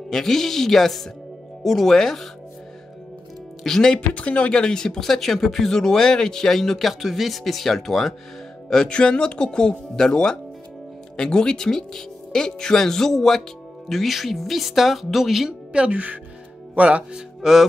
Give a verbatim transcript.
Regigigas, Holoer. Je n'avais plus de trainer galerie, c'est pour ça que tu as un peu plus de Holoer et tu as une carte V spéciale, toi. Hein. Euh, tu as un Noix de Coco d'Aloha, un Gorithmique, et tu as un Zoroark de Wishui V-Star d'origine perdue. Voilà. Euh,